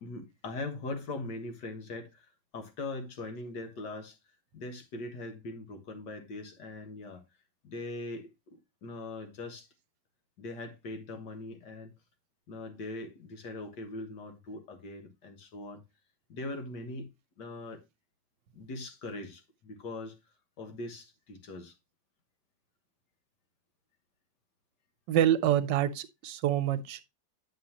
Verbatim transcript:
Mhm. I have heard from many friends that after joining their class, their spirit has been broken by this, and yeah, they uh, just they had paid the money and uh, they decided, okay, we'll not do again, and so on. There were many uh, discouraged because of these teachers. Well, uh, that's so much.